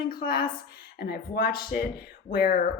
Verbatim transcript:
class, and I've watched it where